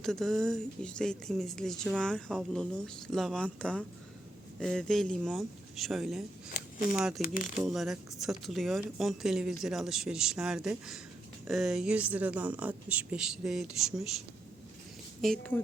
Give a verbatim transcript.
Burada da yüzey temizleyici var. Havlulu, lavanta e, ve limon. Şöyle. Bunlar da yüzde olarak satılıyor. on TL üzeri alışverişlerde. E, yüz liradan altmış beş liraya düşmüş. Evet, burada